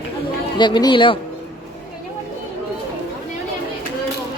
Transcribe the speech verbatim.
เรียกวินนี่แล้ว